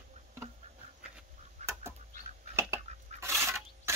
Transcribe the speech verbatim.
(no speech)